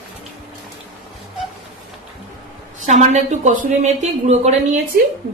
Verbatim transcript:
সামান্য একটু কসুরি মেথি গুঁড়ো করে নিয়েছি,